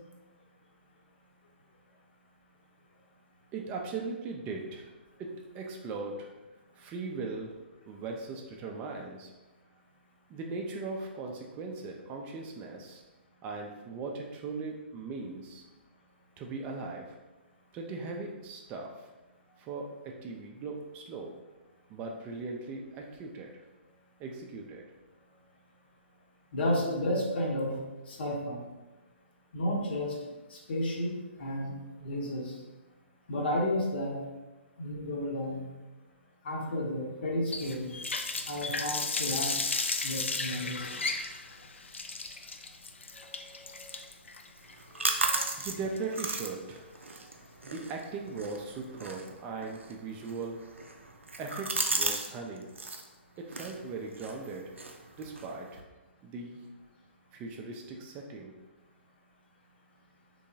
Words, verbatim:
It absolutely did. It explored free will versus determines the nature of consequences, consciousness, and what it truly means to be alive. Pretty heavy stuff for a T V glo- slow, but brilliantly executed. Executed. That's the best kind of sci-fi. Not just spaceship and lasers, but ideas that linger long after the credits roll. I have to add this to my list. You definitely should. The acting was superb and the visual effects were stunning. It felt very grounded despite the futuristic setting.